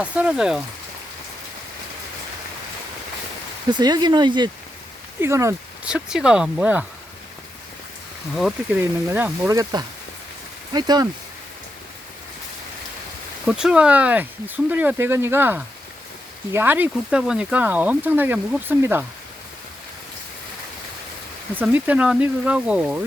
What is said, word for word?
쓰러져요. 그래서 여기는 이제 이거는 척지가 뭐야 어떻게 되어 있는 거냐 모르겠다. 하여튼 고추와 순두리와 대건이가 이게 알이 굵다 보니까 엄청나게 무겁습니다. 그래서 밑에는 익어가고